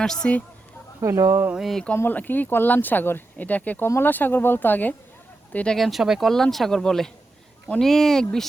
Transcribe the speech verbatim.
আসছি হলো এই কমলা কি কল্যাণ সাগর, এটাকে কমলা সাগর বলতো আগে, তো এটাকে সবাই কল্যাণ সাগর বলে। অনেক বিশ